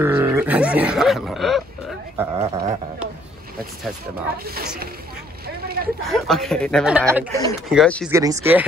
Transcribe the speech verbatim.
Let's test them out. Okay, never mind. You guys, she's getting scared.